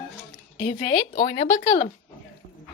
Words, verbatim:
Evet, oyna bakalım.